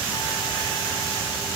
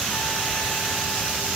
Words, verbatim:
(no speech)